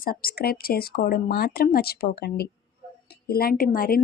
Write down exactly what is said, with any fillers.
Subscribe చేసుకోవడం మాత్రం మర్చిపోకండి. ఇలాంటి మరిన్ని